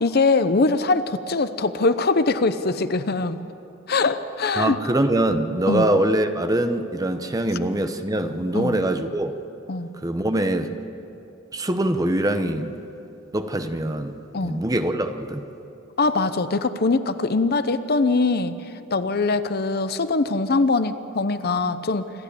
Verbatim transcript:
이게 오히려 살이 더 찌고 더 벌크업이 되고 있어, 지금. 아, 그러면 너가 어, 원래 마른 이런 체형의 몸이었으면 운동을 어, 해가지고 어, 그 몸에 수분 보유량이 높아지면 이제 어. 무게가 올라가거든. 아, 맞아. 내가 보니까 그 인바디 했더니, 나 원래 그 수분 정상 범위- 범위가 좀